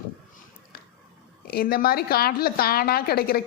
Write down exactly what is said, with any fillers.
இந்த மாதிரி காட்டில் தானாக கிடைக்கிற